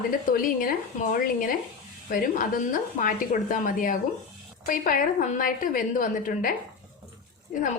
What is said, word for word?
അതിൻ്റെ തൊലി ഇങ്ങനെ മുകളിലിങ്ങനെ വരും, അതൊന്ന് മാറ്റി കൊടുത്താൽ മതിയാകും. അപ്പോൾ ഈ പയർ നന്നായിട്ട് വെന്ത് വന്നിട്ടുണ്ട്. ഇത് നമുക്ക്